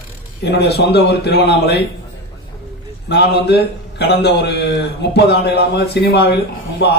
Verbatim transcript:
என்னுடைய சொந்த ஊர் திருவண்ணாமலை. நான் வந்து கடந்த ஒரு முப்பது ஆண்டுகளாக சினிமாவில் ரொம்ப